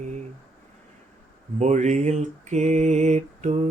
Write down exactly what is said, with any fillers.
മൊഴിയിൽ കേട്ടു